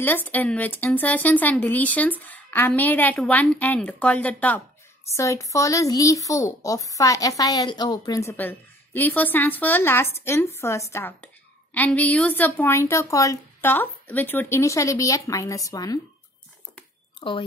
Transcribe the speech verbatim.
list in which insertions and deletions are made at one end called the top. So it follows LIFO of F I L O principle. LIFO stands for last in first out. And we use the pointer called top, which would initially be at minus one. Over here.